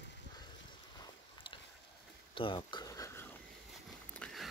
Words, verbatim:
Так,